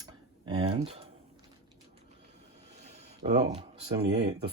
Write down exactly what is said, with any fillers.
And, oh, seventy-eight. The